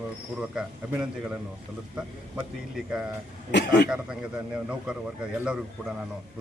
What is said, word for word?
ಪೂರ್ವಕ ಅಭಿನಂದನೆಗಳನ್ನು ಸಲ್ಲಿಸ್ತಾ ಮತ್ತು ಇಲ್ಲಿ ಸಹಕಾರ ಸಂಘದ ನೌಕರ ವರ್ಗ ಎಲ್ಲರಿಗೂ ಕೂಡ ನಾನು